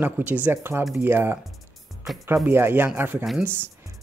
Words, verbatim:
na kuichezea club ya club ya Young Africans